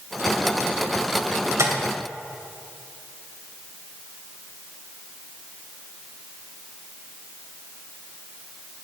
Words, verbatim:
(no speech)